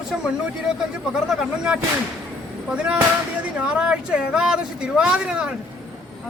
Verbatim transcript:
വർഷം എണ്ണൂറ്റി ഇരുപത്തി അഞ്ച് പകർന്ന കണ്ണങ്ങാറ്റിൽ പതിനാറാം തീയതി ഞായറാഴ്ച ഏകാദശി തിരുവാതിര നാൾ.